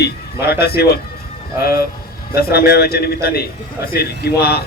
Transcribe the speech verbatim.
मराठा सेवक दसरा मेळाव्याच्या निमित्ताने असेल किंवा